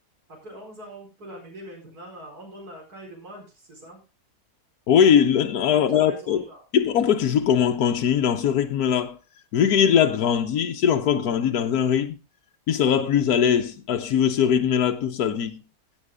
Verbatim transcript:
Après, on, ça, on peut l'amener maintenant à rendre la caille de menthe, c'est ça? Oui, le- À euh, la maison, euh, là. on peut toujours comment continuer dans ce rythme-là. Vu qu'il a grandi, si l'enfant grandit dans un rythme, il sera plus à l'aise à suivre ce rythme-là toute sa vie.